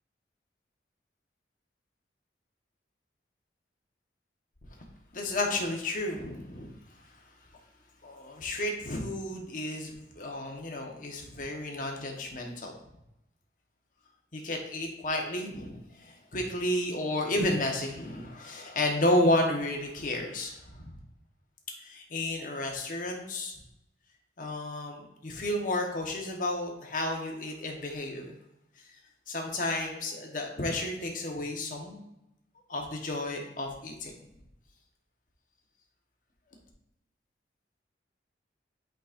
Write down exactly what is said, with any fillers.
That's actually true. Uh, street food is, um, you know, is very non-judgmental. You can eat quietly, quickly, or even messy, and no one really cares. In restaurants, um, you feel more cautious about how you eat and behave. Sometimes the pressure takes away some of the joy of eating.